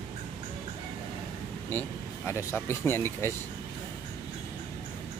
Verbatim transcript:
Nih ada sapinya nih guys.